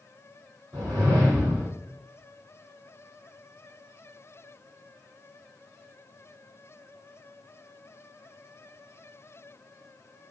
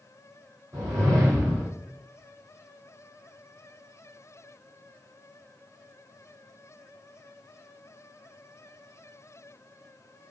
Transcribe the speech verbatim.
(no speech)